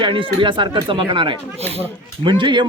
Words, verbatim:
आणि सूर्यासारखं चमकणार आहे. म्हणजे